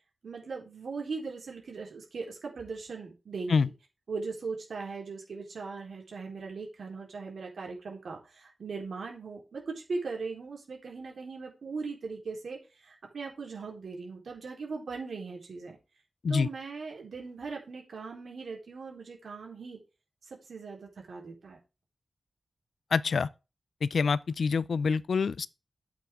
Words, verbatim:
मतलब वो ही दरअसल कि जस उसके उसका प्रदर्शन हुँ, देगी। वो जो सोचता है, जो उसके विचार हैं, चाहे मेरा लेखन हो, चाहे मेरा कार्यक्रम का निर्माण हो, मैं कुछ भी कर रही हूँ, उसमें कहीं न कहीं मैं पूरी तरीके से अपने आप को झोंक दे रही हूँ, तब जाके वो बन रही हैं चीज़ें। तो जी। मैं दिन भर अपने काम में ही रहती हूँ और मुझे काम ही सबसे ज़्यादा थका देता है। अच्छा, देखिए मैं आपकी चीज़ों को बिल्कुल स